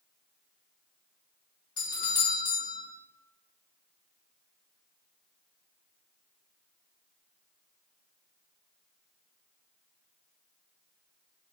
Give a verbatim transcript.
(no speech)